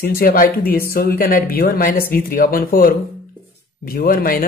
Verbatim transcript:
since we have I to this, so we can add v one minus v three upon four v one minus